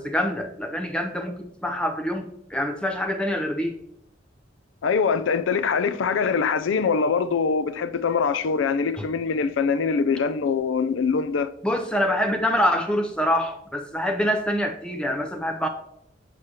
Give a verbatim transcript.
جامده، الاغاني جامده ممكن تسمعها في اليوم يعني ما تسمعش حاجه تانية غير دي. ايوه، انت انت ليك ليك في حاجه غير الحزين، ولا برضه بتحب تامر عاشور؟ يعني ليك في مين من الفنانين اللي بيغنوا اللون ده؟ بص انا بحب تامر عاشور الصراحه، بس بحب ناس تانية كتير، يعني مثلا بحب